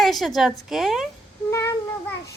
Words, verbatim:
এসেছো আজকে?